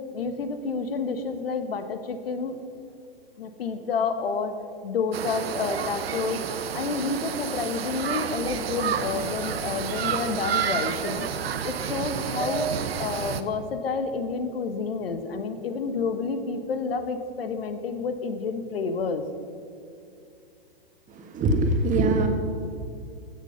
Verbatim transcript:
You see the fusion dishes like butter chicken, pizza or dosa, uh, tacos. I mean, these are surprisingly uh, like good uh, when, uh, when they are done right. You know, it shows how uh, versatile Indian cuisine is. I mean, even globally, people love experimenting with Indian flavors. Yeah,